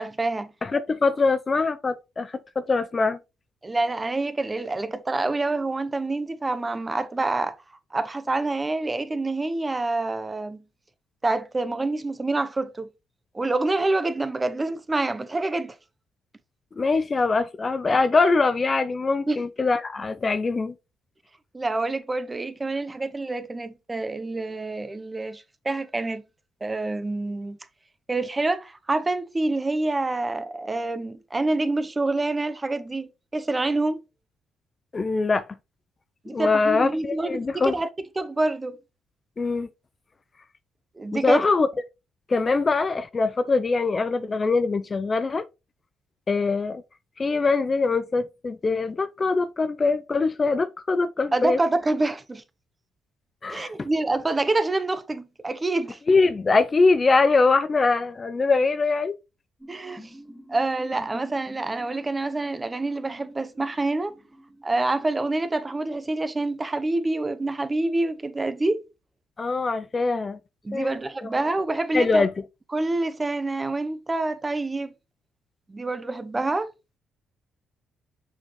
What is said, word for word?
عارفاها. اخدت فتره اسمعها فت... اخدت فتره اسمعها. لا لا، انا هي كان اللي كانت طالعه قوي قوي، هو انت منين دي، فما قعدت بقى ابحث عنها، ايه لقيت ان هي بتاعت مغني اسمه سمير عفروتو، والاغنيه حلوه جدا بجد، لازم تسمعيها، مضحكه جدا. ماشي، هبقى أس- هبقى اجرب يعني، ممكن كده تعجبني. لا اقول لك برضو ايه كمان الحاجات اللي كانت اللي, اللي شفتها كانت أم، كانت حلوه. عارفه انت اللي هي أم، انا نجم الشغلانه، الحاجات دي ياسر عينهم، لا، دي ما كانت اعرفش بتنزل صور، بس دي كانت على التيك توك برضو. دي دي بصراحة. كانت هو كمان بقى احنا الفترة دي يعني اغلب الاغاني اللي بنشغلها آه في منزل مسدس، دقة دقة الباب كل شوية، دقة دقة ادق الباب. ادق الباب. دي الاطفال ده كده عشان ابن اختك اكيد. اكيد اكيد يعني، هو احنا عندنا غيره يعني. آه لا مثلا، لا انا اقول لك انا مثلا الاغاني اللي بحب اسمعها هنا، آه عارفه الاغنيه اللي بتاعت محمود الحسيني عشان انت حبيبي وابن حبيبي وكده، دي اه عارفاها. دي برضو بحبها، وبحب اللي هي حلوة بتاعت دي. كل سنه وانت طيب، دي برضو بحبها.